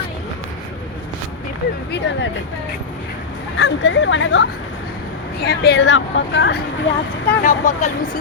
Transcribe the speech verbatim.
இப்போ வீடியோவில் எடுத்து அங்கிள் வணக்கம் என் பேர் தான் அப்பாக்கா அப்பாக்கா லூசு